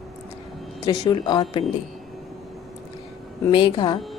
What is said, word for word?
त्रिशूल और पिंडी। मेघा